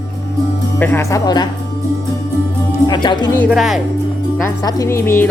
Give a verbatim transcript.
ไปหาซับเอานะเอาเจ้าที่นี่ก็ได้นะซับที่นี่มี